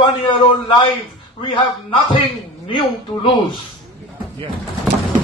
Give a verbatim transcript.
One-year-old life, we have nothing new to lose. Yeah.